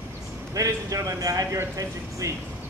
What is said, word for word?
Ladies and gentlemen, may I have your attention, please?